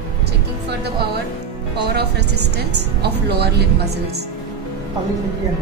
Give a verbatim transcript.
Checking for the power, power of resistance of lower limb muscles.